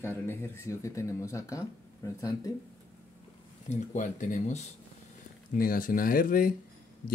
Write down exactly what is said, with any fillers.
el ejercicio que tenemos acá, en el cual tenemos negación a R,